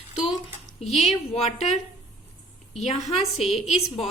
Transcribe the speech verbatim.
तो ये वाटर यहाँ से इस